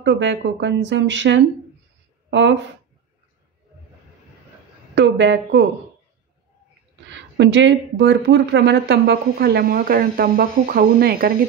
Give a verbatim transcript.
tobacco. Consumption of tobacco म्हणजे भरपूर प्रमाणात तंबाखू खाल्ल्यामुळे, कारण तंबाखू खाऊ नये कारण की